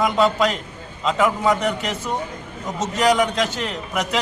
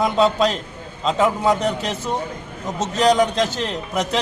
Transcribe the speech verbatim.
బాబుపై అటౌట్ murder case book చేయాలని కలిసి ప్రత్యేక